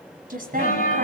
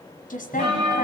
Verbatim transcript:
Just then,